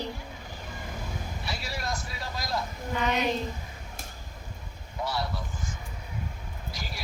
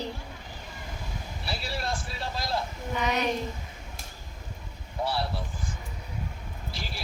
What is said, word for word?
नाही.